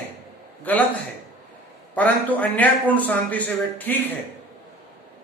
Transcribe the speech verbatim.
गलत है, परंतु अन्यायपूर्ण शांति से वे ठीक है।